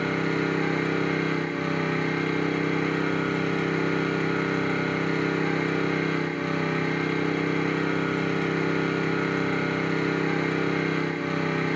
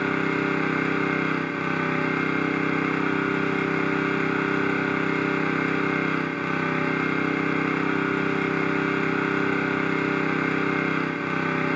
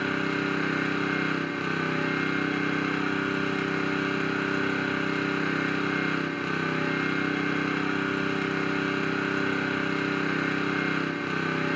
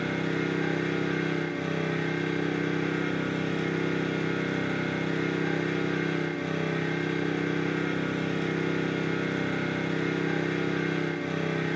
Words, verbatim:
(no speech)